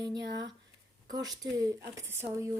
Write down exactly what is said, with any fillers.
koszty akcesoriów.